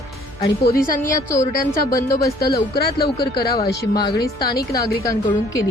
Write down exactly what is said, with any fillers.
आणि पोलिसांनी या चोरट्यांचा बंदोबस्त लवकरात लवकर करावा अशी मागणी स्थानिक नागरिकांकडून केली